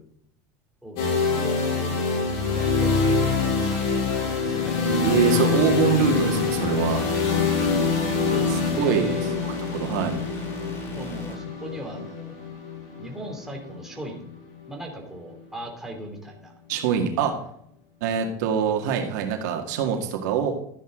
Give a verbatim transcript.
えー、そう、黄金ルートですね、それは。すごいですね、この、はい。そこには日本最古の書院、まあ、なんかこうアーカイブみたいな。書院、あ、えーっと、はいはい、なんか書物とかを